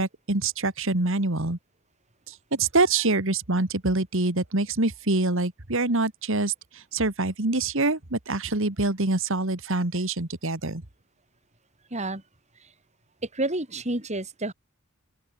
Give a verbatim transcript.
instruction manual. It's that shared responsibility that makes me feel like we are not just surviving this year, but actually building a solid foundation together. Yeah, it really changes the